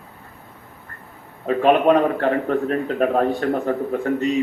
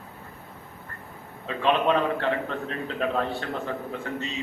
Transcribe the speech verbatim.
I call upon our current president, Doctor Rajesh Sharma sir, to present the